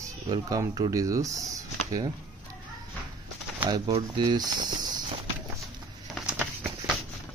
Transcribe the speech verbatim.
welcome to Dizuz. Okay, I bought this